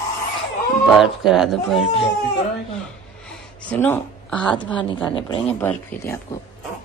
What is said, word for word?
बर्फ करा दो, बर्फ। सुनो, हाथ बाहर निकालने पड़ेंगे बर्फ के लिए आपको।